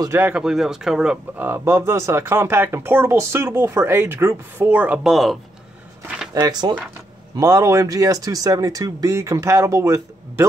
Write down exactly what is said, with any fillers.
Jack, I believe that was covered up uh, above this. Uh, compact and portable, suitable for age group four above. Excellent. Model M G S two seventy-two B, compatible with built